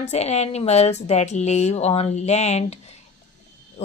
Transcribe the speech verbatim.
Plants and animals that live on land